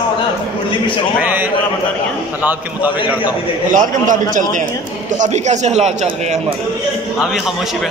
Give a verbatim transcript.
मैं हालात के मुताबिक करता हूँ। हालात के मुताबिक चलते हैं। तो अभी कैसे हालात चल रहे हैं हमारे? अभी खामोशी पे